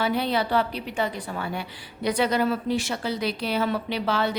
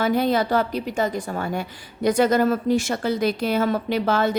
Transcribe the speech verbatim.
है या तो आपके पिता के समान है। जैसे अगर हम अपनी शक्ल देखें, हम अपने बाल